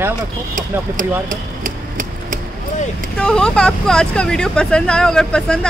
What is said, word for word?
ख्याल रखो अपने अपने परिवार का। तो होप आपको आज का वीडियो पसंद आया। अगर पसंद